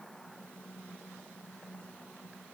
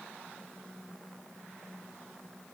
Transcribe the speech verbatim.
(no speech)